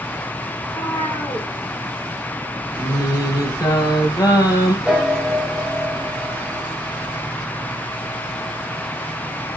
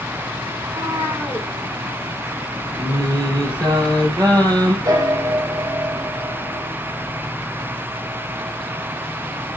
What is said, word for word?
Ni sa ga